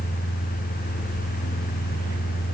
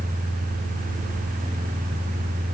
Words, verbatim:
(no speech)